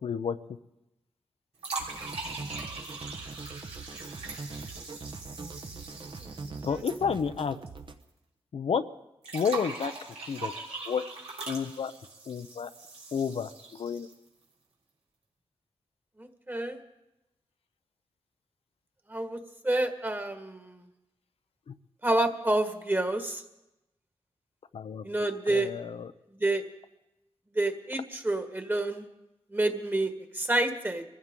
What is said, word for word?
we watch it. So if I may ask, what what was that thing that was over and over over going on? Okay. I would say um Powerpuff Girls. Power You know, the uh, the the intro alone made me excited